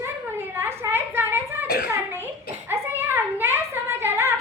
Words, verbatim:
मुलीला शाळेत जाण्याचा अधिकार नाही असं या अन्याय समाजाला